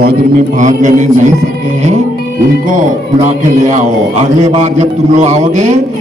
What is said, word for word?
चौधरी में भाग लेने नहीं सके हैं उनको बुला के ले आओ। अगले बार जब तुम लोग आओगे